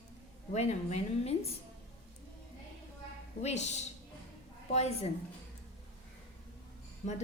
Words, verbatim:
Venom. Venom means wish, poison.